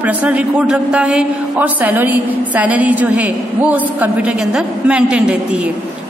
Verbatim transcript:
Personal record रखता है और सैलरी सैलरी जो है वो उस कंप्यूटर के अंदर मेंटेन रहती है।